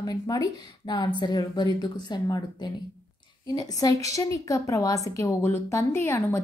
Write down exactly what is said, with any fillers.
Comment ಮಾಡಿ, ನಾನು answer ಬರೆದು ಸೆಂಡ್ ಮಾಡುತ್ತೇನೆ. ಇನ್ನು ಶೈಕ್ಷಣಿಕ ಪ್ರವಾಸಕ್ಕೆ ಹೋಗಲು ತಂದೆಯ ಅನುಮತಿ